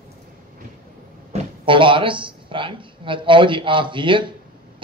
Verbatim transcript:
Polaris, Frank, met Audi A vier